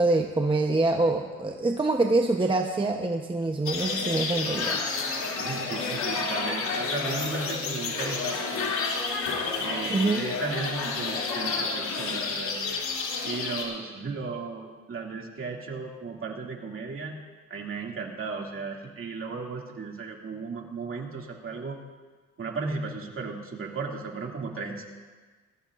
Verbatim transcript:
de comedia, o es como que tiene su gracia en sí mismo, no sé si me dejo entender. Uh-huh. Y lo, lo, las veces que ha hecho como partes de comedia, a mí me ha encantado, o sea, y luego Wall Street, o sea, que hubo un momento, o sea, fue algo, una participación súper super corta, o sea, fueron como tres,